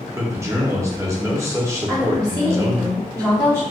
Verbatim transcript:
But the journalist has no such support.